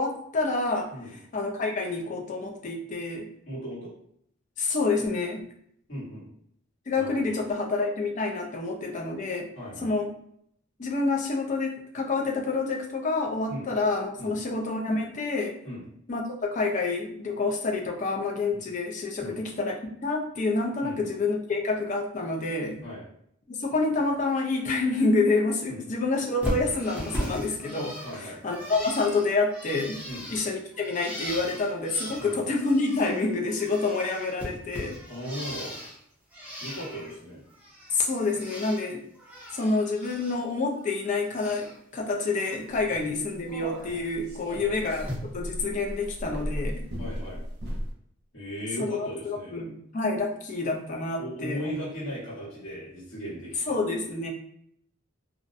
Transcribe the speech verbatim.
終わったら、うん。あの、海外に行こうと思っていて、もともと。そうですね。うんうん。違う国でちょっと働いてみたいなって思ってたので、はいはい。その、自分が仕事で関わってたプロジェクトが終わったうん。ら、そのうん。仕事を辞めて、うん。まあちょっと海外旅行したりとか、まあ現地で就職でうん。きたらいいなっていう、なんとなくうん。自分の計画があったので、はい。そこにたまたまいいタイミングで、もしうん。自分が仕事を休んだのもそうなんですけど、はいはい。あの、旦那さんと出会って、うん。一緒に来てみないって言われたので、すごくとてもいいタイミングで仕事も辞められて、ああ、よかったですね。そうですね。なんで、その自分の思っていないから形で海外に住んでみようっていう、こう、夢がちょっと実現できたので、はいはい。ええ、よかったそれはすですね。ごく、はい、ラッキーだったなっお、て思いがけ思って。ない形で実現できて。そうですね。